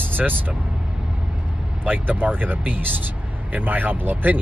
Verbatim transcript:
system, like the mark of the beast, in my humble opinion.